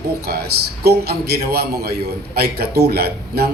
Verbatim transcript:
bukas kung ang ginawa mo ngayon ay katulad ng